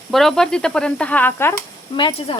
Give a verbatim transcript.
बरोबर तिथपर्यंत हा आकार मॅच झाला.